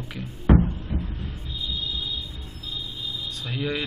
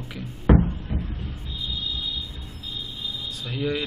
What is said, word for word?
Okay सही है।